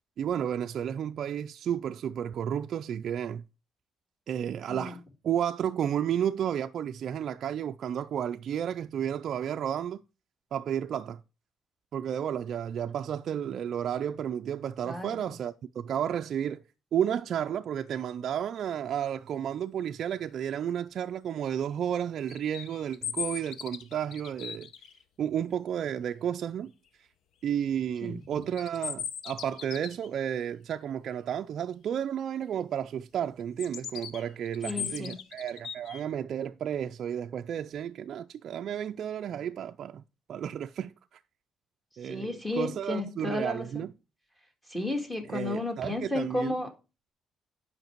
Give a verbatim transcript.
Y bueno, Venezuela es un país súper, súper corrupto, así que eh, a las Mm. cuatro con un minuto había policías en la calle buscando a cualquiera que estuviera todavía rodando para pedir plata. Porque de bolas, ya, ya pasaste el, el horario permitido para estar afuera, o Claro. sea, te tocaba recibir una charla, porque te mandaban a- al comando policial a que te dieran una charla como de dos horas del riesgo del COVID, del contagio, de un, un poco de, de cosas, ¿no? Y Sí. otra, aparte de eso, eh, o sea, como que anotaban tus datos, todo era una vaina como para asustarte, ¿entiendes? Como para que la Sí, gente dijera, sí. verga, me van a meter preso, y después te decían que, no, chico, dame veinte dólares ahí para los refrescos. Sí, Eh, sí, cosas tienes toda la surreales, ¿no? razón. Sí, sí, cuando Eh, uno sabes que piensa en también, cómo,